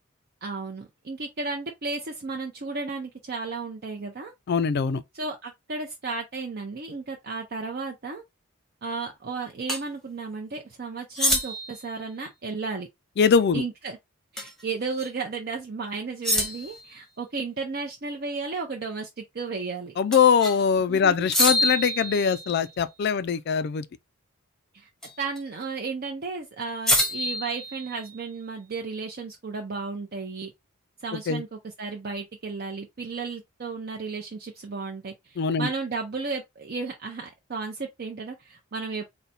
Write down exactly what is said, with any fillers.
అవును. ఇంకిక్కడ అంటే ప్లేసెస్ మనం చూడడానికి చాలా ఉంటాయి గదా! అవునండి. అవును. సో, అక్కడ స్టార్ట్ అయిందండి. ఇంకా ఆ తర్వాత ఆహ్, వ ఏమనుకున్నామంటే సంవత్సరానికి ఒక్కసారన్నా ఎళ్ళాలి. ఏదో ఊరు. ఇంకా ఏదో ఊరు కాదండి. అసలు మా ఆయన చూడండి ఒక ఇంటర్నేషనల్ వేయాలి, ఒక డొమెస్టిక్ వేయాలి. అబ్బో! మీరు అదృష్టవంతులండి ఇకండి అసల చెప్పలేమండి ఇక అనుభూతి. తన్ ఆహ్, ఏంటంటే ఆహ్, ఈ వైఫ్ అండ్ హస్బెండ్ మధ్య రిలేషన్స్ కూడా బావుంటాయి. ఓకే. సంవత్సరానికి ఒకసారి బయటికెళ్ళాలి. పిల్లలతో ఉన్న రిలేషన్‌షిప్స్ బావుంటాయి. అవునండి. మనం డబ్బులు ఎప్ ఎ అహా! కాన్సెప్ట్ ఏంటంటే మనం ఎప్